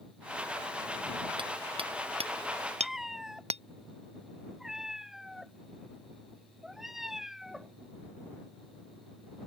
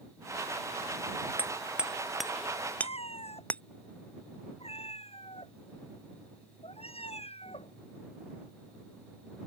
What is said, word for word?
(no speech)